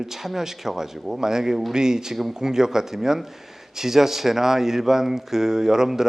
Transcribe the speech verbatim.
참여시켜가지고 만약에 우리 지금 공기업 같으면 지자체나 일반 그 여러분들